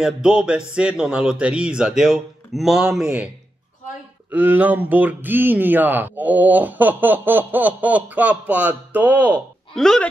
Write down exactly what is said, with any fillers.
je dobesedno na loteriji zadev. Mami. Kaj? Lamborghinija. Ohohoho, kaj pa to? Ludek.